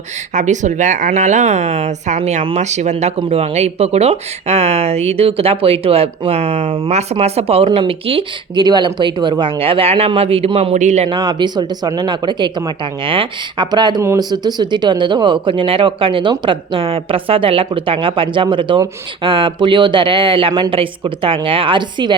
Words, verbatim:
அப்படி சொல்வேன். ஆனாலும் சாமி அம்மா சிவன் தான் கும்பிடுவாங்க. இப்போ கூட இதுக்கு தான் போயிட்டு மாதம் மாதம் பௌர்ணமிக்கு கிரிவலம் போயிட்டு வருவாங்க. வேணாம்மா விடுமா முடியலன்னா அப்படின்னு சொல்லிட்டு சொன்னேன்னா கூட கேட்க மாட்டாங்க. அப்புறம் அது மூணு சுற்று சுற்றிட்டு வந்ததும் கொஞ்சம் நேரம் உட்காந்ததும் பிர பிரசாதம் எல்லாம் கொடுத்தாங்க. பஞ்சாமிர்தம், புளியோதரை, லெமன் ரைஸ் கொடுத்தாங்க. அரிசி